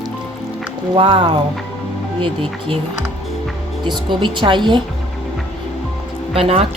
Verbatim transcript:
वाव, ये देखिएगा, जिसको भी चाहिए बना